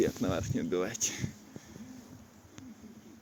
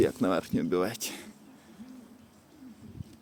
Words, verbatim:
як на верхньому бюветі.